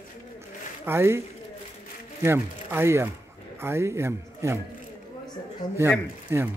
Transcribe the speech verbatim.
I M I M I M M M M